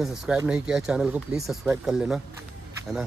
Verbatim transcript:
Subscribe नहीं किया है चैनल को, प्लीज़ सब्सक्राइब कर लेना, है ना।